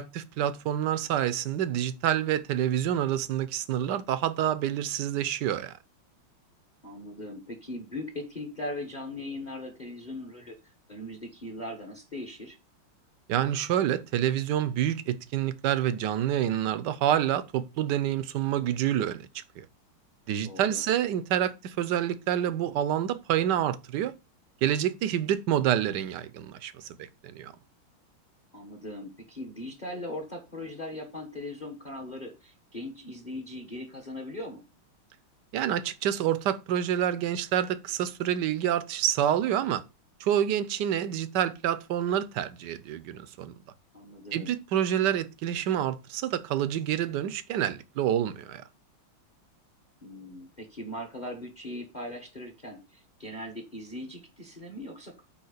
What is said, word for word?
Aktif platformlar sayesinde dijital ve televizyon arasındaki sınırlar daha da belirsizleşiyor yani. Anladım. Peki büyük etkinlikler ve canlı yayınlarda televizyonun rolü önümüzdeki yıllarda nasıl değişir? Yani şöyle, televizyon büyük etkinlikler ve canlı yayınlarda hala toplu deneyim sunma gücüyle öne çıkıyor. Dijital Doğru. ise interaktif özelliklerle bu alanda payını artırıyor. Gelecekte hibrit modellerin yaygınlaşması bekleniyor ama. Anladım. Peki dijitalle ortak projeler yapan televizyon kanalları genç izleyiciyi geri kazanabiliyor mu? Yani açıkçası ortak projeler gençlerde kısa süreli ilgi artışı sağlıyor ama çoğu genç yine dijital platformları tercih ediyor günün sonunda. Anladım. Hibrit projeler etkileşimi artırsa da kalıcı geri dönüş genellikle olmuyor ya. Hmm, Peki markalar bütçeyi paylaştırırken genelde izleyici kitlesine mi yoksa